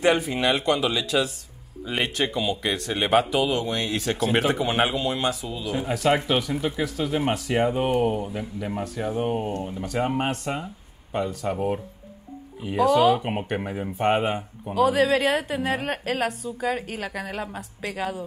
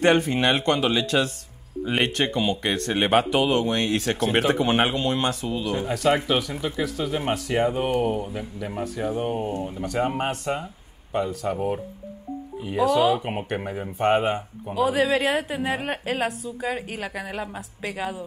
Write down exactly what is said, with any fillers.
Al final, cuando le echas leche, como que se le va todo, güey, y se convierte siento, como en algo muy masudo. Sí, exacto, siento que esto es demasiado, de, demasiado, demasiada masa para el sabor. Y eso o, como que medio enfada. Con o el, debería de tener ¿no? el azúcar y la canela más pegado.